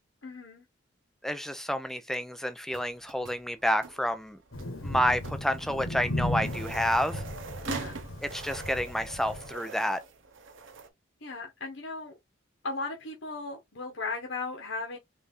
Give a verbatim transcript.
Mhm. There's just so many things and feelings holding me back from my potential, which I know I do have. It's just getting myself through that. Yeah, and you know, a lot of people will brag about having